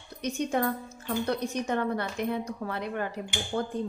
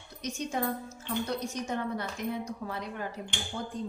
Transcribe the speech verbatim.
तो इसी तरह हम तो इसी तरह बनाते हैं, तो हमारे पराठे बहुत ही